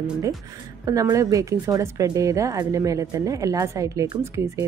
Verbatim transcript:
അപ്പോൾ നമ്മൾ baking soda spread ചെയ്ത് അതിൻ്റെ മേലെ തന്നെ എല്ലാ സൈഡിലേക്കും സ്ക്വീസ് ചെയ്ത്